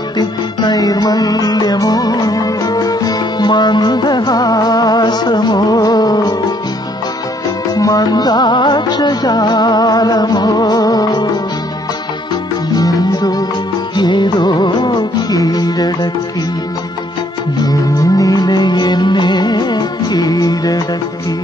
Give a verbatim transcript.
നൈർമല്യമോ മന്ദഹാസമോ മന്ദാക്ഷജാലമോ എന്തോ ഏതോ കീഴടക്കി എന്നിനെ എന്നെ കീഴടക്കി.